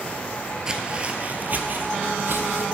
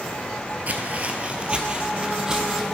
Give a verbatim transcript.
(no speech)